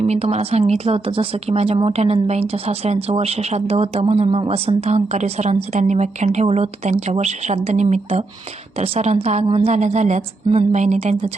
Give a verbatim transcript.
मी तुम्हाला सांगितलं होतं जसं की माझ्या मोठ्या नंदबाईंच्या सासऱ्यांचं वर्षश्राद्ध होतं, म्हणून मग वसंत हंकारे सरांचं त्यांनी व्याख्यान ठेवलं होतं त्यांच्या वर्षश्राद्ध निमित्त. तर सरांचं आगमन झाल्या झाल्याच नंदबाईंनी त्यांचं